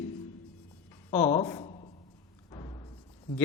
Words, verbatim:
of